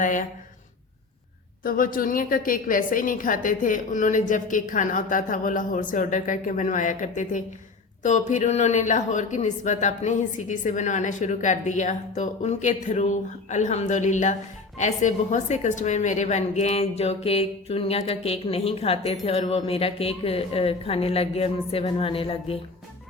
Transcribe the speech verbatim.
आया। तो वो चूनिया का केक वैसे ही नहीं खाते थे, उन्होंने जब केक खाना होता था वो लाहौर से ऑर्डर करके बनवाया करते थे। तो फिर उन्होंने लाहौर की निस्बत अपने ही सिटी से बनवाना शुरू कर दिया। तो उनके थ्रू अल्हम्दुलिल्लाह ऐसे बहुत से कस्टमर मेरे बन गए हैं जो कि चूनिया का केक नहीं खाते थे और वो मेरा केक खाने लग गए और मुझसे बनवाने लग गए।